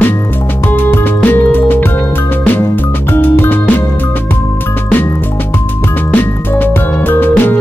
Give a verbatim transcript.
(no speech)